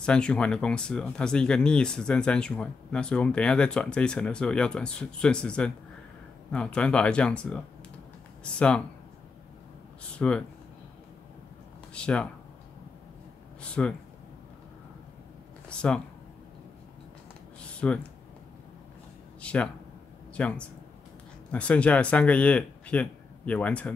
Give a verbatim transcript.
三循环的公式哦，它是一个逆时针三循环。那所以我们等一下在转这一层的时候要转顺顺时针。那转法是这样子哦，上顺下顺上顺下这样子。那剩下的三个叶片也完成。